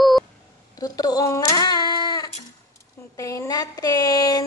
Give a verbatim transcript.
Totoo nga. Hintayin natin.